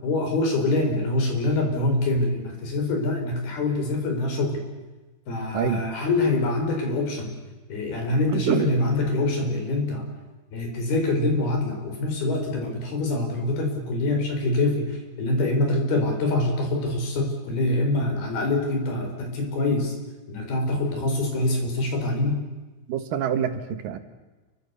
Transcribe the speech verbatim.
هو هو شغلانه، يعني هو شغلانه بدوام كامل، انك تسافر ده انك تحاول تسافر ده شغل. أيوه. فهل هيبقى عندك الاوبشن، يعني هل انت شايف ان يبقى عندك الاوبشن ان انت آه، تذاكر للمعادله وفي نفس الوقت تبقى بتحافظ على درجاتك في الكليه بشكل كافي، اللي انت يا اما ترتب على الدفعه عشان تاخد تخصصك في الكليه، يا اما على الاقل تجيب ت- ترتيب كويس انك تعرف تاخد تخصص كويس في مستشفى تعليمي؟ بص انا اقول لك الفكره.